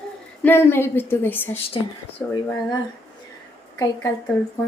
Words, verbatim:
ನನ್ನ ಮೇಲೆ ಬಿತ್ತು ಗೈಸ್ ಅಷ್ಟೇ. ಸೊ ಇವಾಗ ಕೈ ಕಾಲು ತೊಳ್ಕೊಂಡು